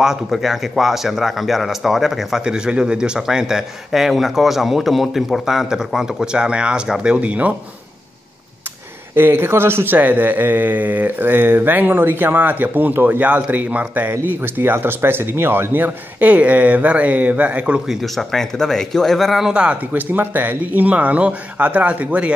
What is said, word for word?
perché anche qua si andrà a cambiare la storia, perché infatti il risveglio del dio serpente è una cosa molto molto importante per quanto concerne Asgard e Odino. E che cosa succede? Eh, eh, vengono richiamati appunto gli altri martelli, queste altre specie di Mjolnir, e eh, ver eh, ver eccolo qui il dio serpente da vecchio, e verranno dati questi martelli in mano ad altri guerrieri